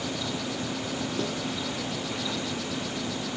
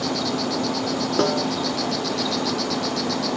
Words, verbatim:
(no speech)